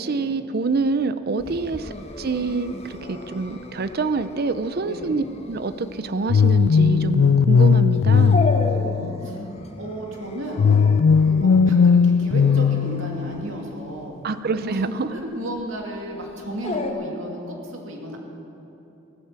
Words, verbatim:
혹시 돈을 어디에 쓸지 그렇게 좀 결정할 때 우선순위를 어떻게 정하시는지 좀 궁금합니다. 어 저는 그 막 딱 그렇게 계획적인 인간이 아니어서 아 그러세요? 무언가를 막 정해 놓고 이거는 꼭 쓰고 이거는